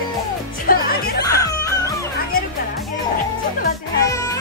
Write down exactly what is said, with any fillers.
あげるからあげるからあげるからちょっと待って。